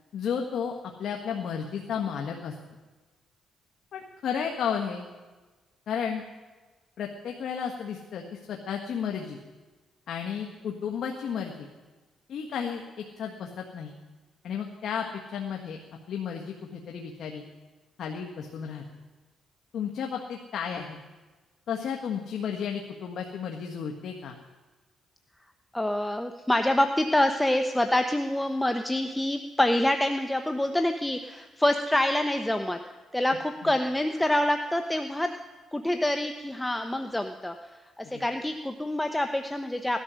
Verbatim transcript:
जो तो आपल्या आपल्या मर्जीचा मालक असतो. पण खरं आहे का हो हे? कारण प्रत्येक वेळेला असं दिसतं, की स्वतःची मर्जी आणि कुटुंबाची मर्जी ही काही एकसाथ बसत नाही आणि मग त्या अपेक्षांमध्ये आपली मर्जी कुठेतरी बिचारी खाली बसून राहते. तुमच्या बाबतीत काय आहे? कशा तुमची मर्जी आणि कुटुंबाची मर्जी जुळते का? अ, माझ्या बाबतीत तर असं आहे, स्वतःची म मर्जी ही पहिल्या टाईम म्हणजे आपण बोलतो ना, की फर्स्ट ट्रायला नाही जमत. त्याला खूप अच्छा. कन्विन्स करावं लागतं, तेव्हा कुठेतरी की हां, मग जमतं. असे कारण की कुटुंबाच्या अपेक्षा म्हणजे ज्या